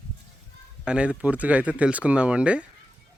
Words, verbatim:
అనేది పూర్తిగా అయితే తెలుసుకుందామండి.